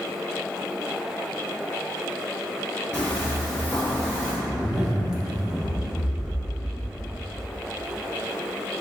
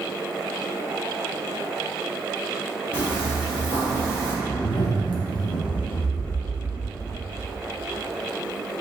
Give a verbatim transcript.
(no speech)